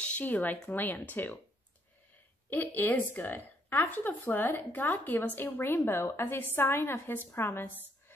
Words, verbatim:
She liked land too. It is good. After the flood, God gave us a rainbow as a sign of his promise.